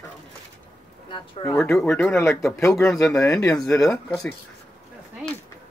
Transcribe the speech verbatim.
Natural. We're, do, we're doing it like the Pilgrims and the Indians did, huh? Casi. The same.